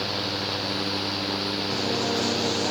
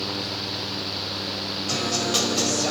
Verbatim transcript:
(no speech)